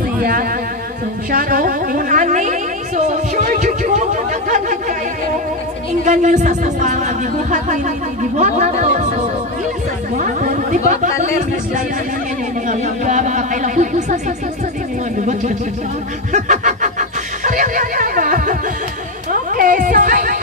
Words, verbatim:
siya. So siya no, yung ani, so sure jud ko daghan gid kayo inggan niyo sa suwang gibuhat ni gibuhat na to. So isa mo, di ba taler na siya yung mga mga makakailang kusa sa sa sa mga diba? Okay, so